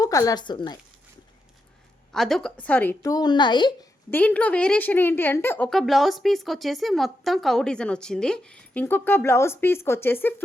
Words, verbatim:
Two colours ఉన్నాయి, అదొక sorry two ఉన్నాయి. దీంట్లో వేరియేషన్ ఏంటి అంటే ఒక బ్లౌజ్ పీస్కి వచ్చేసి మొత్తం కౌ డిజైన్ వచ్చింది, ఇంకొక బ్లౌజ్ పీస్కి వచ్చేసి